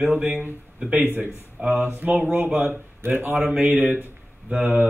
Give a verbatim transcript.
building the basics. A small robot that automated the